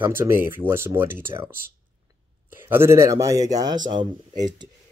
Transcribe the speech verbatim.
Come to me if you want some more details. Other than that, I'm out here, guys. Um, it,